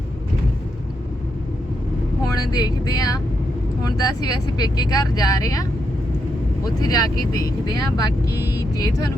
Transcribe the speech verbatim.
ਹੁਣ ਦੇਖਦੇ ਆ, ਹੁਣ ਤਾਂ ਅਸੀਂ ਵੈਸੇ ਪੇਕੇ ਘਰ ਜਾ ਰਹੇ ਆ, ਉੱਥੇ ਜਾ ਕੇ ਦੇਖਦੇ ਆ। ਬਾਕੀ ਜੇ ਤੁਹਾਨੂੰ